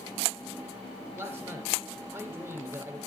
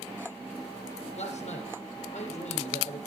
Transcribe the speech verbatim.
Last night, my dream is about